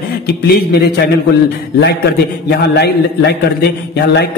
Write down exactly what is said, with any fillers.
कि प्लीज मेरे चैनल को लाइक कर दे, यहाँ लाइक लाइक कर दे, यहाँ लाइक